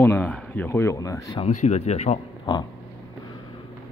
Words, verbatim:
后呢也会有呢详细的介绍啊。